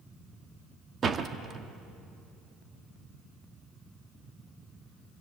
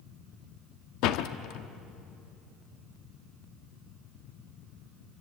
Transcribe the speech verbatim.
(no speech)